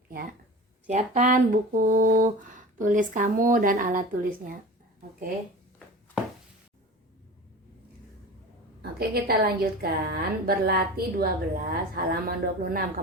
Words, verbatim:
Ya, siapkan buku tulis kamu dan alat tulisnya. Oke. Oke, kita lanjutkan berlatih dua belas halaman dua puluh enam.